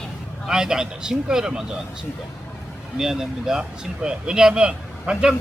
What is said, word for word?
아니다 아니다 신거를 먼저 가자. 신거 미안합니다. 신거 왜냐하면 반장